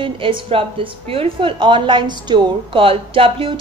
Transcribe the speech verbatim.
is from this beautiful online store called w